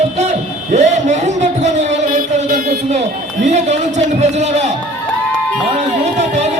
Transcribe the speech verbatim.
ఏ మొహం పెట్టుకొని మాట్లాడే దానికోసమో మీరే గమనించండి ప్రజలారా. మన యువత